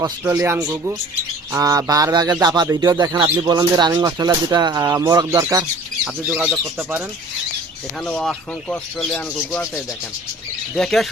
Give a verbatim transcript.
Australian গুগু বাহার ভাগের দাপা video দেখেন, আপনি বলেন যে রানিং অস্ট্রেলিয়া যেটা মোরগ দরকার, আপনি যোগাযোগ করতে পারেন। এখানে অসংখ্য অস্ট্রেলিয়ান গুগু আছে, দেখেন দেখে